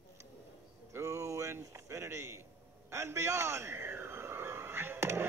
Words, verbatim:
To infinity and beyond!